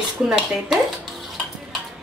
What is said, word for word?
వేసుకున్నట్టయితే